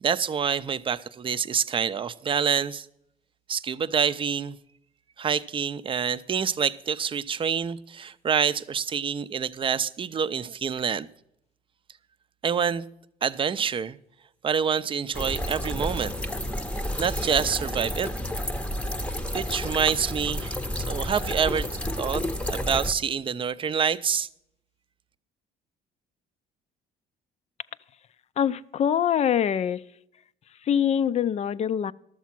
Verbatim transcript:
That's why my bucket list is kind of balanced: scuba diving, hiking, and things like luxury train rides or staying in a glass igloo in Finland. I want adventure, but I want to enjoy every moment, not just survive it. Which reminds me, so have you ever thought about seeing the northern lights? Of course, seeing the northern lights